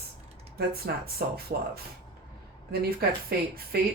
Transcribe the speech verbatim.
That's not self-love. And then you've got fate. Fate